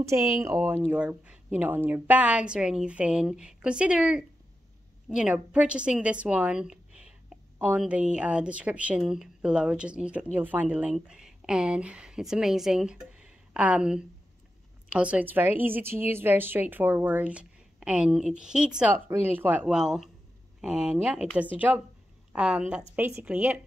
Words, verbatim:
on your, you know, on your bags or anything, consider, you know, purchasing this one on the uh, description below. Just you, you'll find the link, and it's amazing. Um, also, it's very easy to use, very straightforward, and it heats up really quite well. And yeah, it does the job. Um, that's basically it.